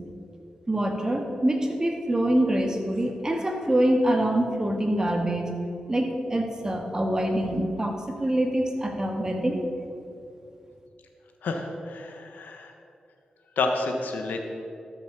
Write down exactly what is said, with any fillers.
Water, which should be flowing gracefully, ends up flowing around floating garbage, like it's uh, avoiding toxic relatives at a wedding. Toxic relate